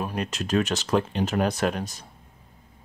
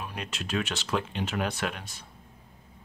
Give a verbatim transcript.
need to do, just click Internet Settings.